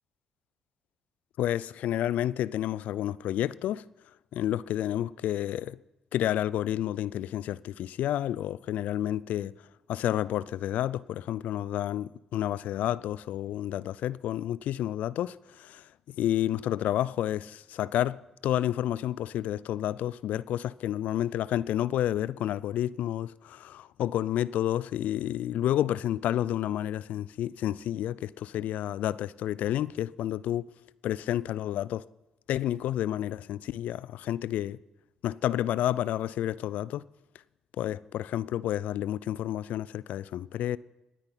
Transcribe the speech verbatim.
Pues generalmente tenemos algunos proyectos en los que tenemos que crear algoritmos de inteligencia artificial o generalmente hacer reportes de datos. Por ejemplo, nos dan una base de datos o un dataset con muchísimos datos y nuestro trabajo es sacar toda la información posible de estos datos, ver cosas que normalmente la gente no puede ver con algoritmos o con métodos y luego presentarlos de una manera senci- sencilla, que esto sería data storytelling, que es cuando tú presentas los datos técnicos de manera sencilla a gente que no está preparada para recibir estos datos. Pues, por ejemplo, puedes darle mucha información acerca de su empresa